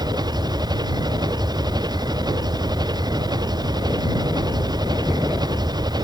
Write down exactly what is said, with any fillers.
(no speech)